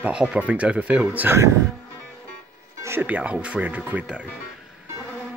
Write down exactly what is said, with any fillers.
But Hopper I think's overfilled, so should be able to hold three hundred quid though.